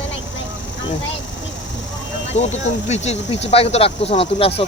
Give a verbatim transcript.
তুমি তো তুমি পিচি পিচি বাইকে তো রাখতেছো না, তুমি আসছো